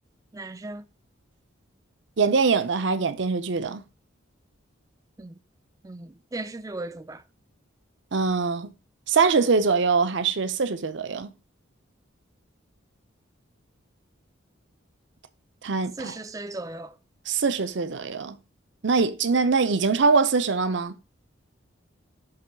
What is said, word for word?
男生。演电影的还是演电视剧的？嗯嗯，电视剧为主吧。嗯，三十岁左右还是四十岁左右？他他四十岁左右。四十岁左右，那已那那已经超过四十了吗？